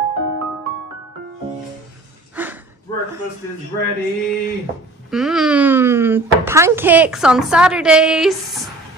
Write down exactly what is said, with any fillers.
Breakfast is ready. Mmm, pancakes on Saturdays.